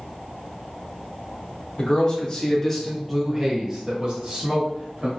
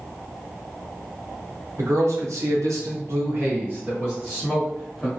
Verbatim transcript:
The girls could see a distant blue haze that was the smoke from